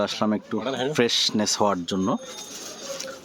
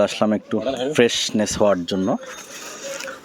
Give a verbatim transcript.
আসলাম একটু ফ্রেশনেস হওয়ার জন্য।